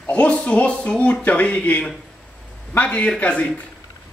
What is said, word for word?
A hosszú-hosszú útja végén megérkezik